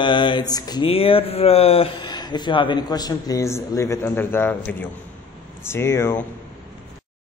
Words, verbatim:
Uh, it's clear. Uh, if you have any question, please leave it under the video. See you.